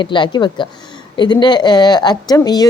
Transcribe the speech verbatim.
ാക്കി വെക്കുക. ഇതിൻ്റെ അറ്റം ഈ